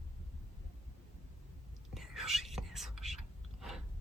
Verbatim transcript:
Já už jich neslyším.